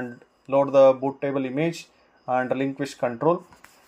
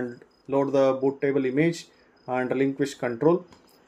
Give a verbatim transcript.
and load the boot table image and relinquish control.